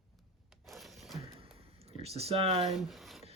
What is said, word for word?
Here's the side.